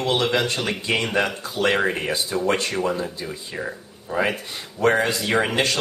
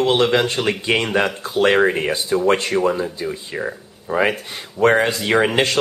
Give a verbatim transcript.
will eventually gain that clarity as to what you want to do here, right? Whereas your initial